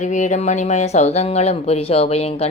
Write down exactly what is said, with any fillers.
വീടും മണിമയ സൗധങ്ങളും പുരിശോഭയും